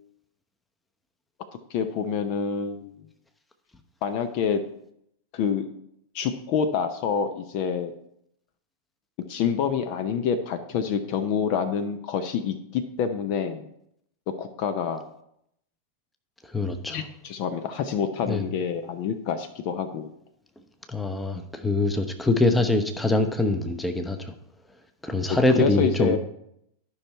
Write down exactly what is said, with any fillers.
어떻게 보면은 만약에 그 죽고 나서 이제 그 진범이 아닌 게 밝혀질 경우라는 것이 있기 때문에 또 국가가 그렇죠. 죄송합니다. 하지 못하는 네. 게 아닐까 싶기도 하고. 아, 그죠. 그게 사실 가장 큰 문제긴 하죠. 그런 네, 그래서 사례들이 좀, 이제